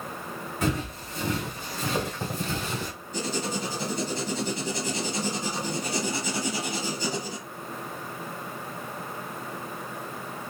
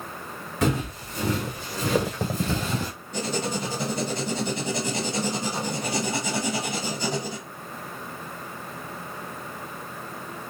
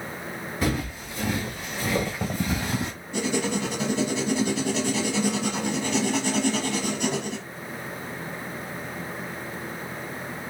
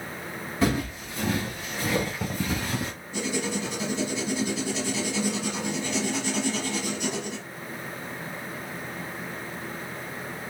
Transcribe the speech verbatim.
(no speech)